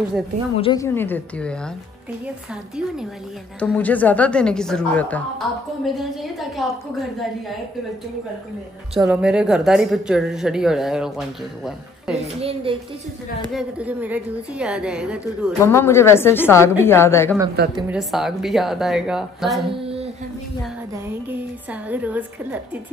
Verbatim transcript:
देती है, मुझे क्यों नहीं देती हो यार? तेरी अब शादी होने वाली है ना, तो मुझे ज्यादा देने की जरूरत है। आ, आ, आपको हमें देना चाहिए ताकि आपको घरदारी आए, अपने बच्चों को कल को लेना। चलो मेरे घरदारी पे चढ़ी हो जाएगा, इसलिए देखती ससुराल में तुझे मेरा जूस ही याद आएगा। तू रो मम्मा मुझे वैसे साग भी याद आएगा, मैं बताती हूँ, मुझे साग भी याद आएगा। हमें याद आएंगे साग रोज खिलाती थी।